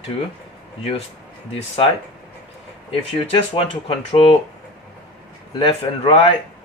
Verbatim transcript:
to use this side. If you just want to control left and right,